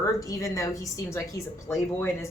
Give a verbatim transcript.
even though he seems like he's a playboy and is